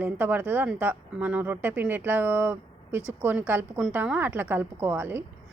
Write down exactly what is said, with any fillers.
ఎంత పడుతుందో అంత మనం రొట్టె పిండి ఎట్లా పిసుక్కొని కలుపుకుంటామో అట్లా కలుపుకోవాలి.